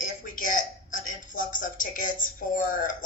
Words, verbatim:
if we get an influx of tickets for